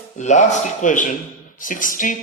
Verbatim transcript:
last equation sixty